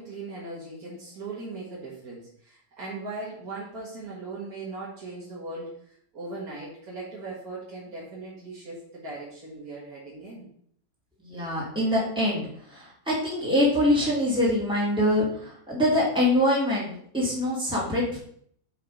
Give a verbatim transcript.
Clean energy can slowly make a difference. And while one person alone may not change the world overnight, collective effort can definitely shift the direction we are heading in. Yeah, in the end, I think air pollution is a reminder that the environment is not separate